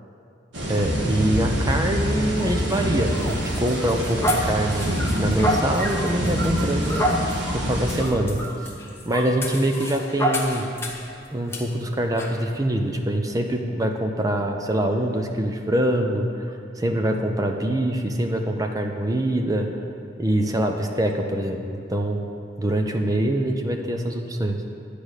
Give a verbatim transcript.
É, e a carne, a gente varia. Compra um pouco de carne na mensal e também vai comprando no final da semana. Mas a gente meio que já tem um pouco dos cardápios definidos. Tipo, a gente sempre vai comprar, sei lá, um, dois quilos de frango, sempre vai comprar bife, sempre vai comprar carne moída e, sei lá, bisteca, por exemplo. Então, durante o mês a gente vai ter essas opções.